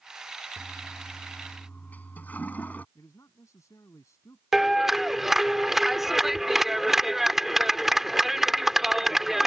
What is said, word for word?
It is not necessarily scoop. I still like the uh, repeater after the. I don't know if you follow the. Uh,